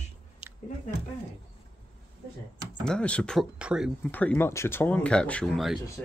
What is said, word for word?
It ain't that bad, is it? No, it's a pr pretty, pretty much a time oh, capsule, mate.